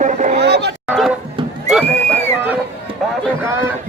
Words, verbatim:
Babu Khan